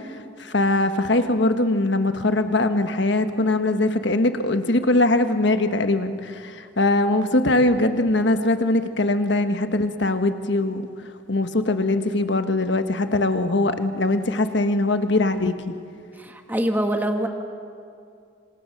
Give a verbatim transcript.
ف... فخايفة برضو من لما اتخرج بقى من الحياة تكون عاملة ازاي، فكأنك قلتلي كل حاجة في دماغي تقريبا. آه، مبسوطة قوي بجد ان انا سمعت منك الكلام ده، يعني حتى ان انت اتعودتي و... ومبسوطة باللي انت فيه برضو دلوقتي، حتى لو هو لو انت حاسة يعني ان هو كبير عليكي. ايوه، ولو